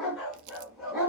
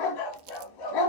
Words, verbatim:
(no speech)